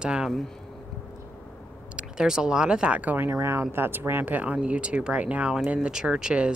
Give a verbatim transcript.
Um, there's a lot of that going around that's rampant on YouTube right now, and in the churches.